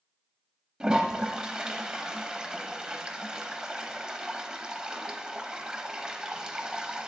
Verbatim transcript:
(no speech)